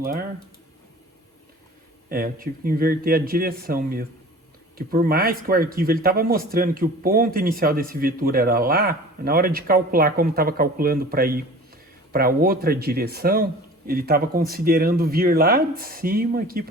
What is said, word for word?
É, eu tive que inverter a direção mesmo. Que por mais que o arquivo ele estava mostrando que o ponto inicial desse vetor era lá, na hora de calcular como estava calculando para ir para outra direção, ele estava considerando vir lá de cima aqui para